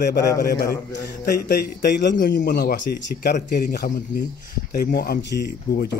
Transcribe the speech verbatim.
bare bare bare tey tey tey lan nga ñu mën a wax si si caractère yi nga xamante ni tey moo am ci Bouba Diop.